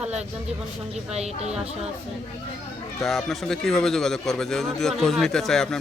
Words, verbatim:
ভালো একজন জীবন সঙ্গী পাই এটাই আশা আছে। তা আপনার সঙ্গে কিভাবে যোগাযোগ করবে, যে যদি খোঁজ নিতে চায় আপনার